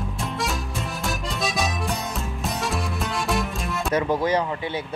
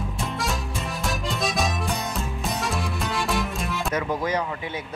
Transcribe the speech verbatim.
तर बघूया हॉटेल एकदम